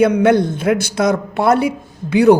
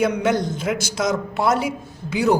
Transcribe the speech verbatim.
M L red star polit bureau